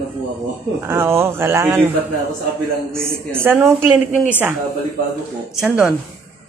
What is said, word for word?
po ako. Ah, oo, kailangan. Ilipat na ako sa kabilang clinic yan. Saan ang clinic yung isa? Uh, Balipago po. Saan doon?